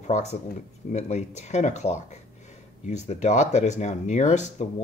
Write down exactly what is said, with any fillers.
approximately ten o'clock. Use the dot that is now nearest the